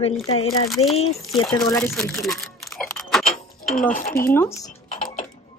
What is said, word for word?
La velita era de siete dólares original. Los pinos